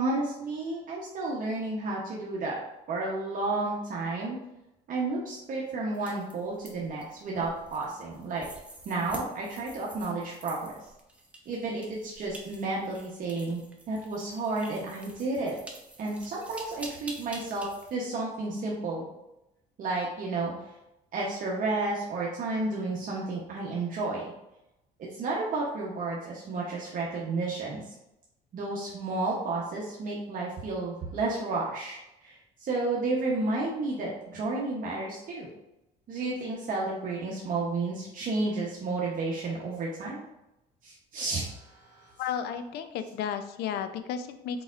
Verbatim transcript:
Honestly, I'm still learning how to do that. For a long time, I moved straight from one goal to the next without pausing. Like now, I try to acknowledge progress, even if it's just mentally saying, that was hard and I did it. And sometimes I treat myself to something simple, like, you know, extra rest or time doing something I enjoy. It's not about rewards as much as recognitions. Those small pauses make life feel less rushed. So they remind me that journey matters too. Do you think celebrating small wins changes motivation over time? Well, I think it does, yeah, because it makes